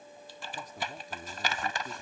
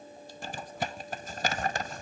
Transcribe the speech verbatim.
(no speech)